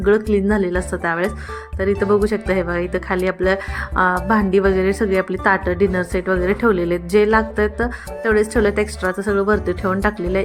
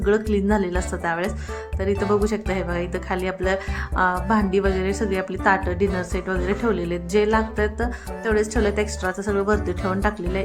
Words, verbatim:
सगळं क्लीन झालेलं असतं त्यावेळेस. तर इथं बघू शकता हे बघा, इथं खाली आपलं भांडी वगैरे सगळी आपली ताटं डिनर सेट वगैरे ठेवलेले आहेत. जे लागतं तर तेवढेच ठेवलेत, एक्स्ट्राचं सगळं वरती ठेवून टाकलेलं आहे.